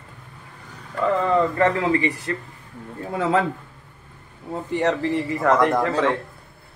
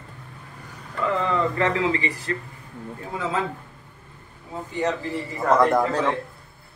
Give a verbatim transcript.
Uh, grabe mamigay si Ship. Tingnan mo naman. Mga P R binigay sa atin. Siyempre,